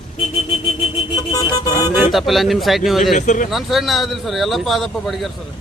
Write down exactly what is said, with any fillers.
ತಪ್ಪಿಲ್ಲ ನಿಮ್ಮ ಸೈಡ್ ನೀವು ನನ್ನ ಸೈಡ್ ನಾ ಅದಿಲ್ಲ ಸರ್ ಎಲ್ಲ ಪಾದಪ್ಪ ಬಡಿಗಾರ ಸರ್